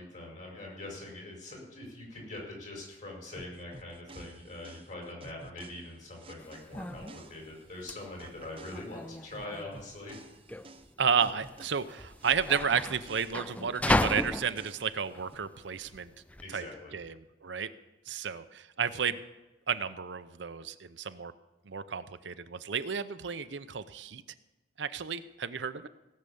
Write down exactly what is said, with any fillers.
Then I'm, I'm guessing it's if you can get the gist from saying that kind of thing, uh, you've probably done that. Maybe even something like more okay. complicated. There's so many that I really want to try. Honestly, go. Uh, so I have never actually played Lords of Waterdeep, but I understand that it's like a worker placement type exactly. game, right? So I've played a number of those in some more more complicated ones. Lately, I've been playing a game called Heat. Actually, have you heard of it?